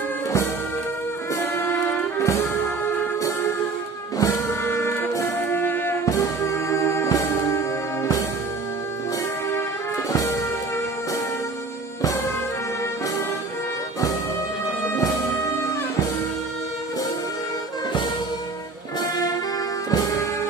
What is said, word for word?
(no speech)